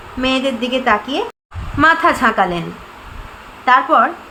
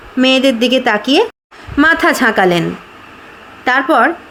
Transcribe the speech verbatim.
মেয়েদের দিকে তাকিয়ে মাথা ঝাঁকালেন। তারপর